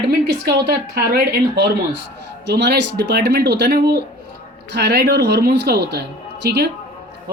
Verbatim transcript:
Department किसका होता है? Thyroid and hormones. जो हमारा इस डिपार्टमेंट होता है ना वो थायराइड और हॉर्मोन्स का होता है, ठीक है।